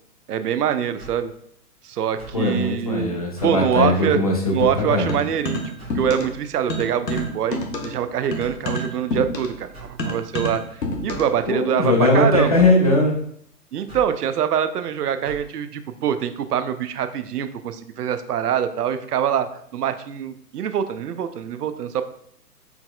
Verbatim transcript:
É bem maneiro, sabe? Só que... Pô, é muito maneiro. Essa Pô, no off, eu, no off eu acho maneirinho, tipo, porque eu era muito viciado. Eu pegava o Game Boy, deixava carregando e ficava jogando o dia todo, cara. No celular. E a bateria durava pra caramba. Carregando. Então, tinha essa parada também, jogar carregativo, tipo, pô, tem que upar meu bicho rapidinho pra eu conseguir fazer as paradas e tal. E ficava lá no matinho, indo e voltando, indo e voltando, indo e voltando, só